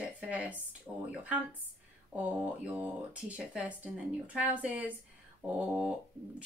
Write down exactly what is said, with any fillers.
shirt first, or your pants, or your t-shirt first and then your trousers, or